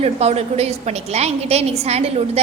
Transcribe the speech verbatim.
Sandalwood powder கூட use பண்ணிக்கலாம். என்கிட்ட இன்றைக்கி சாண்டில்வுட் தான்